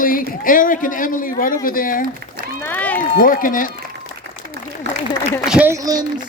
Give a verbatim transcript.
Eric and Emily right over there. Nice. Working it. Caitlin's